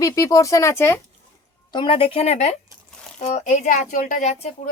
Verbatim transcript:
পিপি portion আছে, তোমরা দেখে নেবে। তো এই যে আঁচলটা যাচ্ছে পুরো